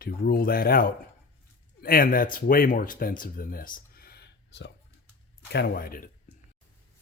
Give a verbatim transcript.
to rule that out. And that's way more expensive than this. So, kind of why I did it.